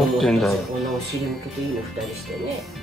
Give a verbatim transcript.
思ってます。こんなお尻向けていいのふたりしてね。